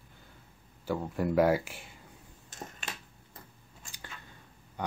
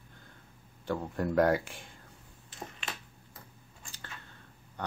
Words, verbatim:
double pin back